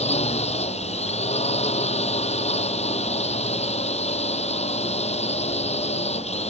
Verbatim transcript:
(no speech)